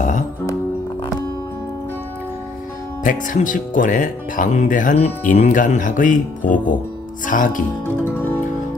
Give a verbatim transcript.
백삼십 권의 방대한 인간학의 보고, 사기,